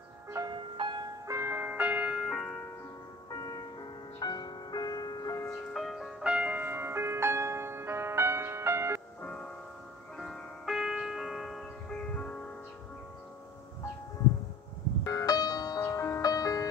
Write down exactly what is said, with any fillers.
(no speech)